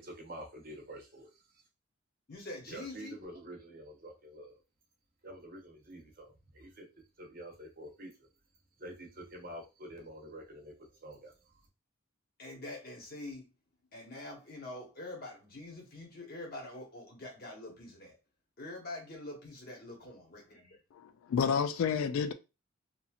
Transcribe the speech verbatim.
took him off and did a verse for it. You said Jeezy? Yeah, Jeezy was originally on Drunk in Love. That was originally Jeezy's song. And he sent it to Beyonce for a feature. Jay-Z took him out, put him on the record, and they put the song out. And that, and see, and now, you know, everybody, Jeezy, Future, everybody oh, oh, got, got a little piece of that. Everybody get a little piece of that little corn right there. But I'm saying, did